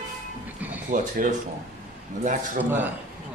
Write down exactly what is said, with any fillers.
喝起了爽，那咱吃什么？